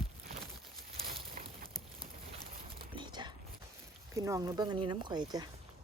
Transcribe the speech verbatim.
นี่จ้ะพี่น้องหนูเบิ่งอันนี้น้ำข่อยจ้ะ